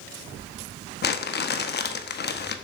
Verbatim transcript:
(no speech)